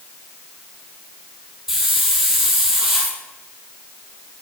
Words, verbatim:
(no speech)